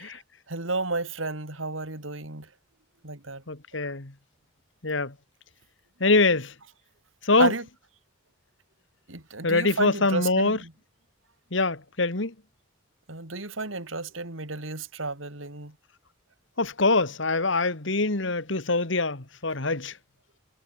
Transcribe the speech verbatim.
Hello, my friend. How are you doing? Like that. Okay. Yeah. Anyways, Are so you? It, do you ready for find some more? interesting? Yeah, tell me. Uh, do you find interest in Middle East traveling? Of course, I've I've been uh, to Saudi for Hajj.